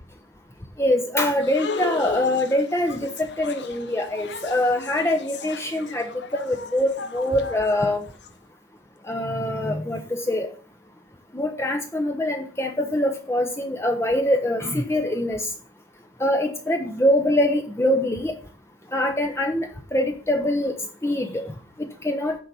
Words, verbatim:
Yes, uh, Delta uh, Delta is defected in India. Yes, uh, had a mutation had become with both more uh, uh, what to say more transformable and capable of causing a vir- uh, severe illness. Uh, it spread globally, globally at an unpredictable speed. It cannot